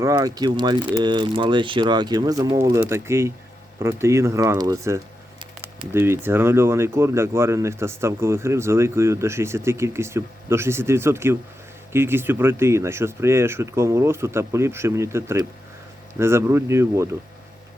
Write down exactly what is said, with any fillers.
раків, малечі раків, ми замовили отакий протеїн гранули. Це, дивіться, гранульований корм для акваріумних та ставкових риб з великою до шістдесят кількістю, до шістдесят відсотків кількістю протеїна, що сприяє швидкому росту та поліпшує імунітет риб, не забруднює воду.